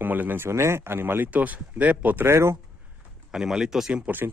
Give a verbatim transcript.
Como les mencioné, animalitos de potrero, animalitos cien por ciento